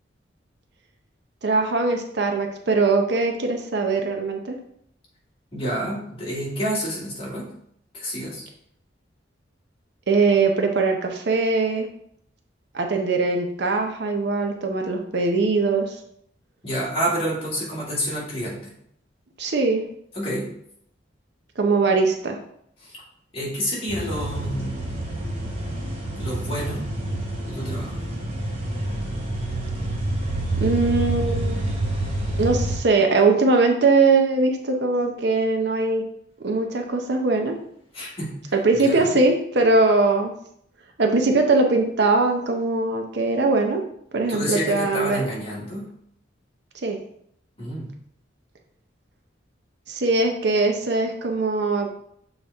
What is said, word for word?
Trabajo en Starbucks, pero ¿qué quieres saber realmente? Ya, eh, ¿qué haces en Starbucks? ¿Qué hacías? Eh, preparar café, atender en caja igual, tomar los pedidos. Ya, ah, pero entonces como atención al cliente. Sí, Ok. como barista. Eh, ¿qué sería lo, lo bueno de tu trabajo? Mm, no sé, eh, últimamente he visto como que no hay muchas cosas buenas. Al principio Ya, sí, pero al principio te lo pintaban como que era bueno. Por tú ejemplo, decías te que te van a estaban ver. engañando. Sí, Mm, sí, es que eso es como.